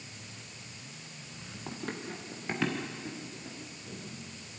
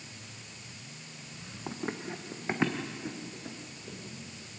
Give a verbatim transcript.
(no speech)